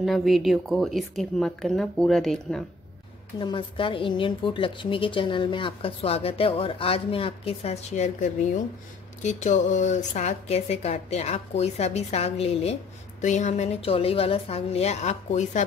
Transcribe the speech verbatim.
ना वीडियो को स्किप मत करना, पूरा देखना। नमस्कार, इंडियन फूड लक्ष्मी के चैनल में आपका स्वागत है। और आज मैं आपके साथ शेयर कर रही हूँ कि साग कैसे काटते हैं। आप कोई सा भी साग ले लें। तो यहाँ मैंने चौलाई वाला साग लिया है, आप कोई सा